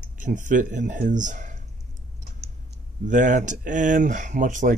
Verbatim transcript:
can fit in his that, and much like